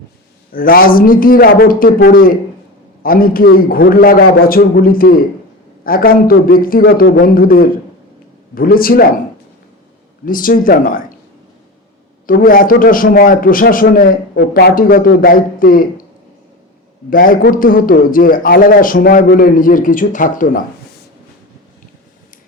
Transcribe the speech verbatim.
রাজনীতির আবর্তে পড়ে আমি কি এই ঘোর লাগা বছরগুলিতে একান্ত ব্যক্তিগত বন্ধুদের ভুলেছিলাম? নিশ্চয়ই তা নয়। তবু এতটা সময় প্রশাসনে ও পার্টিগত দায়িত্বে ব্যয় করতে হতো যে আলাদা সময় বলে নিজের কিছু থাকতো না।